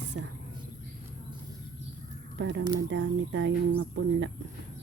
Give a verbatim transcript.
isa para madami tayong mapunla.